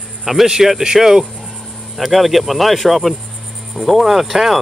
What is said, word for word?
I miss you at the show. I got to get my knife sharpened. I'm going out of town.